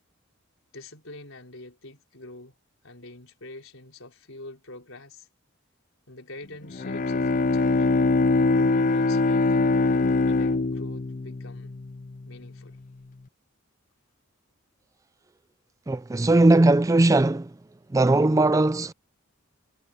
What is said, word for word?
Discipline and ethics grow, and the inspirations of fuel progress, and the guidance shapes the future. Moments feel important, and a growth become meaningful. Okay, so in the conclusion, the role models